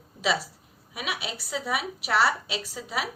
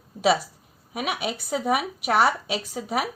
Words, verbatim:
दस, है ना। एक्स धन चार, एक्स धन